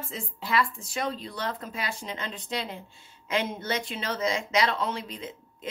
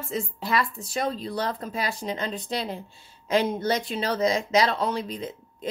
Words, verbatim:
is has to show you love, compassion, and understanding, and let you know that that'll only be the